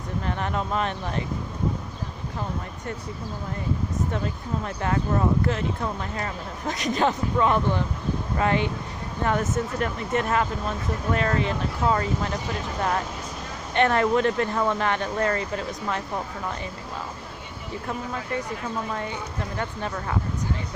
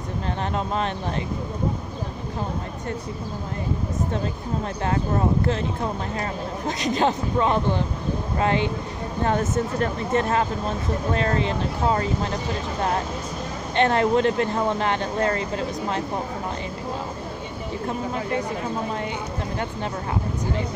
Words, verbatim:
Man, I don't mind, like, you come on my tits, you come on my stomach, you come on my back, we're all good. You come on my hair, I'm gonna fucking have a problem, right? Now, this incidentally did happen once with Larry in the car. You might have footage of that. And I would have been hella mad at Larry, but it was my fault for not aiming well. You come on my face, you come on my... I mean, that's never happened to me.